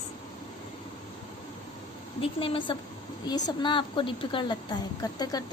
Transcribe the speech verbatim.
दिखने में सब ये सब ना आपको डिफिकल्ट लगता है, करते करते